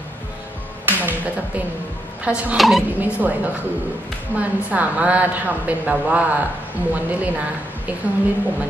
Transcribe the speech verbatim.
มันก็จะเป็นถ้าชอบอะไรที่ไม่สวยก็คือมันสามารถทำเป็นแบบว่าม้วนได้เลยนะไอ้เครื่องรีดผมมัน